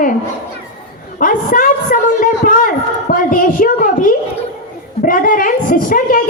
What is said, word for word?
और सात समुंदर पार परदेशियों को भी ब्रदर एंड सिस्टर क्या